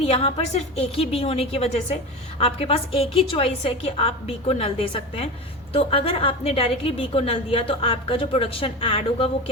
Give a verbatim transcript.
यहाँ पर सिर्फ एक ही बी होने की वजह से आपके पास एक ही चॉइस है कि आप बी को नल दे सकते हैं। तो अगर आपने डायरेक्टली बी को नल दिया तो आपका जो प्रोडक्शन ऐड होगा वो